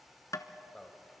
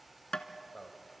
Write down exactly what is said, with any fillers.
Ciao.